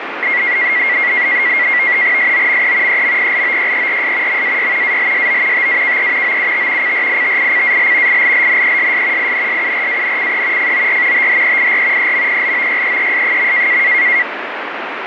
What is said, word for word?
(no speech)